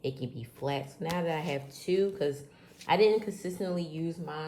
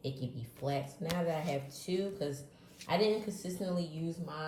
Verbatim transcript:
It can be flat. So now that I have two, because I didn't consistently use mine